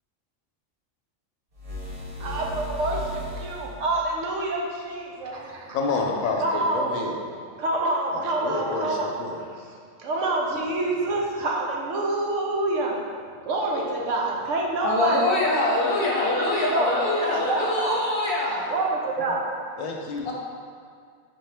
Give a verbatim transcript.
I will worship you. Hallelujah, Jesus. Come on, Apostle. Come on. Come on, come on, come on. Come on, Jesus. Hallelujah. Glory to God. Can't nobody. Hallelujah, hallelujah, hallelujah, hallelujah, hallelujah. Glory to God. Thank you.